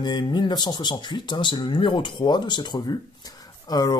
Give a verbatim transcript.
mille neuf cent soixante-huit, hein, c'est le numéro trois de cette revue. Alors,